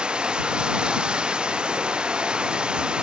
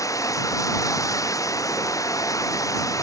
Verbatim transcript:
(no speech)